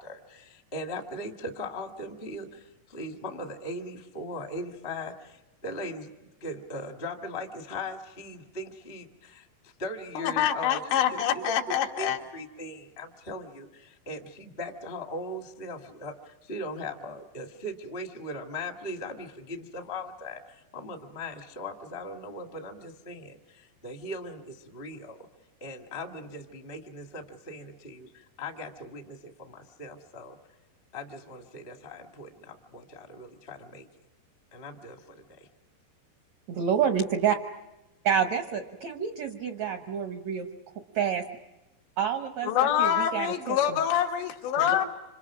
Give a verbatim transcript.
her. And after they took her off them pills, please, my mother eighty-four, eighty-five, that lady can uh, drop it like it's high. She thinks she's thirty years old. Everything, I'm telling you. And she back to her old self. Uh, she don't have a, a situation with her mind. Please, I be forgetting stuff all the time. My mother's mind sharp as I don't know what, but I'm just saying, the healing is real. And I wouldn't just be making this up and saying it to you. I got to witness it for myself. So I just want to say that's how important I want y'all to really try to make it. And I'm done for today. Glory to God. Now, that's a, can we just give God glory real fast? All of us, glory, glory, glory, glory.